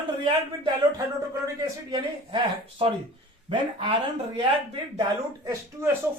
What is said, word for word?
react with dilute hydrochloric acid यानी है sorry when iron react with dilute H two S O